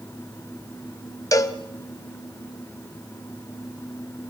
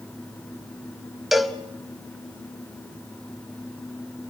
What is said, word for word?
(no speech)